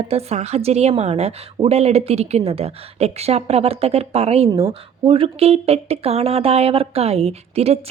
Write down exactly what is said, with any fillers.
സാഹചര്യമാണ് ഉടലെടുത്തിരിക്കുന്നത്. രക്ഷാപ്രവർത്തകർ പറയുന്നു, ഒഴുക്കിൽപ്പെട്ട് കാണാതായവർക്കായി തിരച്ചിൽ